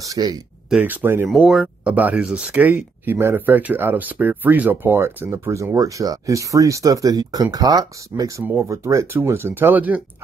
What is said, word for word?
skate. They explain it more about his escape. He manufactured out of spare freezer parts in the prison workshop. His free stuff that he concocts makes him more of a threat to his intelligence.